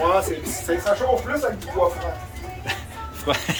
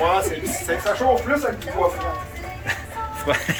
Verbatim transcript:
Ouais, c'est que ça change plus avec du poids froid.